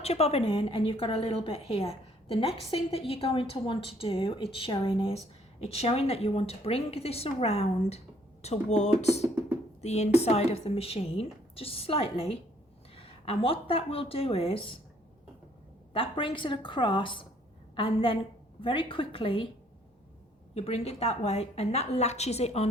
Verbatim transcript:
Put your bobbin in and you've got a little bit here. The next thing that you're going to want to do, it's showing is, it's showing that you want to bring this around towards the inside of the machine, just slightly. And what that will do is, that brings it across, and then very quickly, you bring it that way, and that latches it on